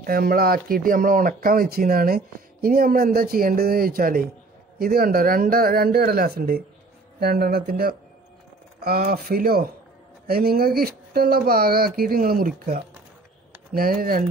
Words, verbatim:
നമ്മളാക്കിയിട്ട് നമ്മൾ ഉണക്കാൻ വെച്ചിരുന്നതാണ്. ഇനി നമ്മൾ എന്താ ചെയ്യേണ്ടതെന്ന് ചോദിച്ചാൽ ഇത് കണ്ടോ, രണ്ട് രണ്ട് കടലാസ് ഉണ്ട്. രണ്ടെണ്ണത്തിൻ്റെ ഹാഫിലോ അത് നിങ്ങൾക്ക് ഇഷ്ടമുള്ള ഭാഗമാക്കിയിട്ട് നിങ്ങൾ മുറിക്കുക. ഞാൻ രണ്ട്